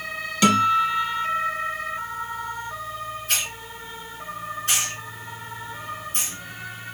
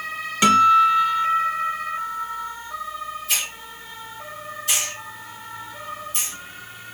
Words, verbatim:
(no speech)